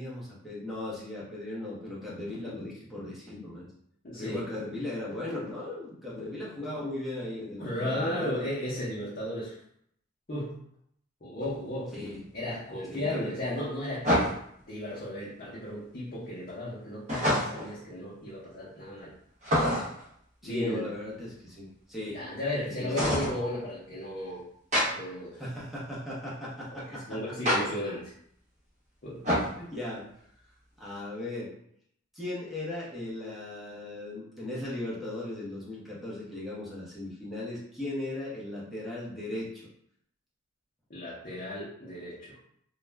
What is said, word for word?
Íbamos a pedir, no, sí, a pedir no, pero Capdevila lo dije por decir nomás. Sí. Igual Capdevila era bueno, ¿no? Capdevila jugaba muy bien ahí. Claro, ese Libertadores. Uh, jugó, jugó. Sí. Era confiable, o sea, no, no era que te iba a resolver el partido, pero un tipo que le pagaba porque no sabías que no iba a pasar nada. Sí, no, la verdad es que sí. Sí. Ya, ya ver, se lo voy a decir una buena para que no. No lo sigue emocionante. Ya. A ver. ¿Quién era el. Uh, en esa Libertadores del dos mil catorce que llegamos a las semifinales, quién era el lateral derecho? Lateral derecho.